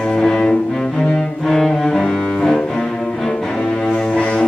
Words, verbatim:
(no speech)